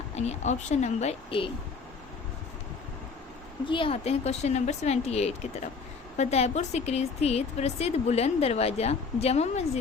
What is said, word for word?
यानी option number A. ये आते हैं क्वेश्चन नंबर सेवेंटी एट की तरफ। फतेहपुर सीकरी स्थित प्रसिद्ध बुलंद दरवाजा जामा मस्जिद